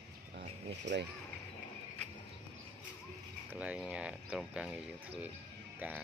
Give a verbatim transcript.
À, như đây cái này cầm càng người dự thử cả